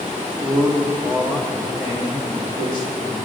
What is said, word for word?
Good for